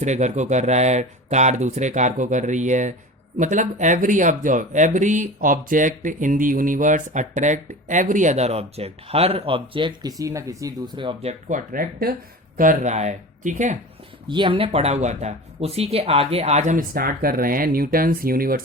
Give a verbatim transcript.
दूसरे घर को कर रहा है, कार दूसरे कार को कर रही है. मतलब every object every object in the universe attract every other object. Her object किसी न किसी दूसरे ऑब्जेक्ट को अट्रैक्ट कर रहा है. ठीक है, ये हमने पढ़ा हुआ था. उसी के आगे आज हम स्टार्ट कर रहे हैं न्यूटन्स यूनिवर्सल